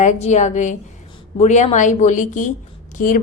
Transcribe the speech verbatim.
नायक जी आ गए। बुढ़िया माई बोली कि खीर